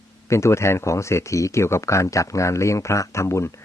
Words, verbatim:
เป็นตัวแทนของเศรษฐีเกี่ยวกับการจัดงานเลี้ยงพระทำบุญ